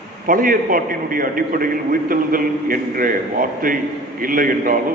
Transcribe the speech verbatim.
பழைய ஏற்பாட்டினுடைய அடிப்படையில் உயிர்த்தெழுதல் என்ற வார்த்தை இல்லை என்றாலும்